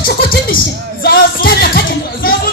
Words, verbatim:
Chukutindishe. Zazu.